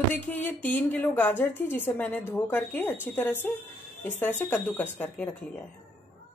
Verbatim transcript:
तो देखिए ये तीन किलो गाजर थी जिसे मैंने धो करके अच्छी तरह से इस तरह से कद्दूकस करके रख लिया है।